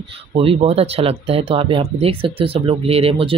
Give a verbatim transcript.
वो भी बहुत अच्छा लगता है। तो आप यहाँ पे देख सकते हो सब लोग ले रहे हैं। मुझे